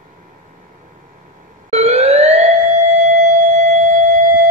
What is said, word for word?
(no speech)